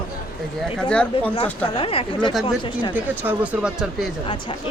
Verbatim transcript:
এই যে এক হাজার পঞ্চাশ টাকা, এগুলো থাকবে তিন থেকে ছয় বছর বাচ্চার পেয়ে যাবে। আচ্ছা।